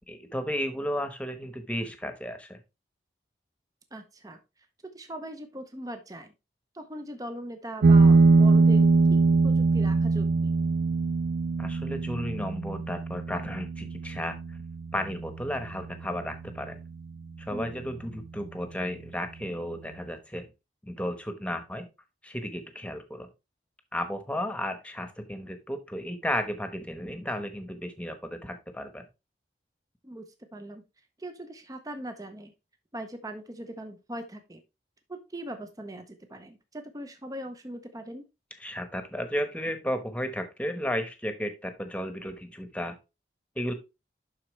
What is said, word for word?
এ তবে এগুলো আসলে কিন্তু বেশ কাজে আসে। আচ্ছা, যদি সবাই যে প্রথমবার যায়, তখন এই যে দলনেতা বা বড়দের কি কি প্রযুক্তি রাখা জরুরি? আসলে জরুরি নম্বর, তারপর প্রাথমিক চিকিৎসা, পানির বোতল আর হালকা খাবার রাখতে পারেন। হুম। সবাই যেন দূরত্ব বজায় রাখে ও দেখা যাচ্ছে দলছুট না হয়, সেদিকে একটু খেয়াল করুন। আবহাওয়া আর স্বাস্থ্য কেন্দ্রের তথ্য এইটা আগে ভাগে জেনে নিন, তাহলে কিন্তু বেশ নিরাপদে থাকতে পারবেন। বুঝতে পারলাম। কেউ যদি সাঁতার না জানে বা এই যে পানিতে যদি কারো ভয় থাকে, তখন কি ব্যবস্থা নেওয়া যেতে পারে যাতে করে সবাই অংশ নিতে পারেন? সাঁতার না জানলে বা ভয় থাকলে লাইফ জ্যাকেট, তারপর জলবিরোধী জুতা, এগুলো